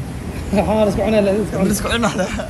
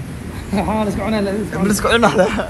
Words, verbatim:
waxaan la isku cunaa la isku cunaa